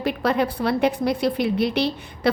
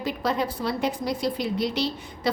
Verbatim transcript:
repeat, perhaps one text makes you feel guilty. The